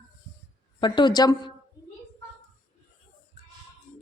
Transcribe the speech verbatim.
Pattu, jump.